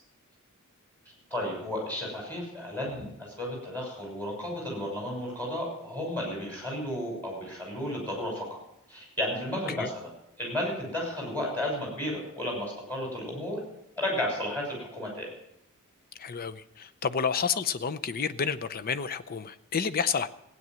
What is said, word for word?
طيب هو الشفافية في إعلان أسباب التدخُّل ورقابة البرلمان والقضاء هم اللي بيخلّوا أو بيخلّوه للضرورة فقط. يعني في المغرب أوكي. مثلًا الملك اتدخّل وقت أزمة كبيرة ولمّا استقرت الأمور رجّع الصلاحيات للحكومة تاني. حلو أوي. طب ولو حصل صدام كبير بين البرلمان والحكومة، إيه اللي بيحصل